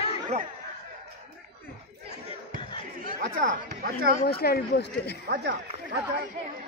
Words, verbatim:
বাচ্চা বাচ্চা বসলে বসতে বাচ্চা বাচ্চা